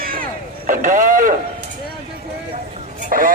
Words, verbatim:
Tegal